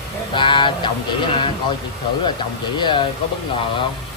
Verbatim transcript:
Ta chồng chị ha, coi chị thử là chồng chị có bất ngờ không?